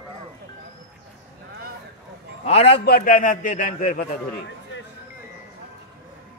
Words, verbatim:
আর একবার ডান হাত দিয়ে ডান পায়ের পাতা ধরি।